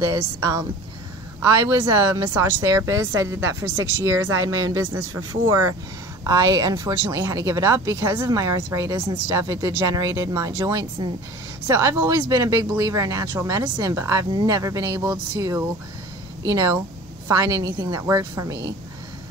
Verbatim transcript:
this. Um, I was a massage therapist. I did that for six years. I had my own business for four. I unfortunately had to give it up because of my arthritis and stuff. It degenerated my joints. And so I've always been a big believer in natural medicine, but I've never been able to, you know, find anything that worked for me.